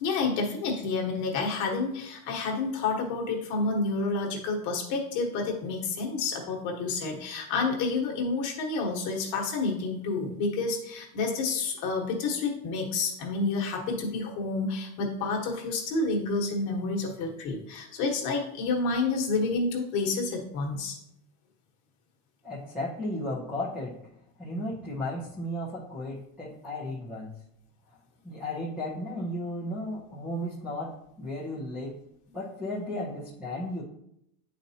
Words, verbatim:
Yeah, I definitely. I mean, like I hadn't, I hadn't thought about it from a neurological perspective, but it makes sense about what you said. And uh, you know, emotionally also, it's fascinating too because there's this uh, bittersweet mix. I mean, you're happy to be home, but part of you still lingers in memories of your trip. So it's like your mind is living in two places at once. Exactly, you have got it. And you know, it reminds me of a quote that I read once. I read that no, you know, home is not where you live, but where they understand you.